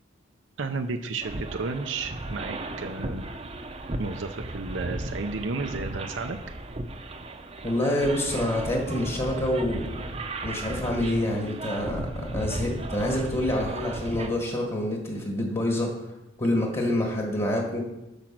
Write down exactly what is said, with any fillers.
أهلا بيك في شركة أورنج. معاك آه، موظفك السعيد اليوم، إزاي أقدر أساعدك؟ والله بص انا تعبت من الشبكه و... ومش عارف اعمل ايه. يعني انت انا زهقت. انا عايزك تقول لي على حل عشان موضوع الشبكه والنت اللي في البيت بايظه. كل ما اتكلم مع حد معاكم